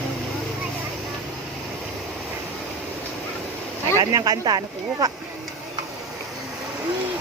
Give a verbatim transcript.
Kanyang kanta, ano po ka?